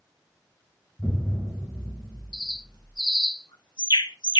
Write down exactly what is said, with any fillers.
(no speech)